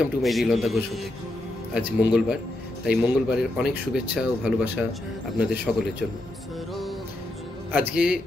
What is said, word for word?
Welcome to मेरी लता घोष। आज मंगलवार, ताई मंगलवारेर अनेक शुभेच्छा और भालोबासा आपनादेर सकलेर जन्य। आज के